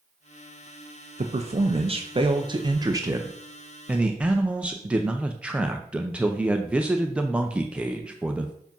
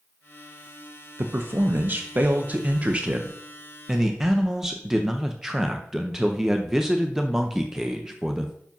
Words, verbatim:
The performance failed to interest him, and the animals did not attract until he had visited the monkey cage for the